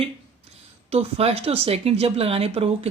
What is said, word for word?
तो फर्स्ट और सेकंड जब लगाने पर वो